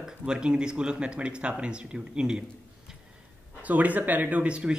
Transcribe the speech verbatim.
working in the School of Mathematics, Thapar Institute, India. So what is the Pareto distribution?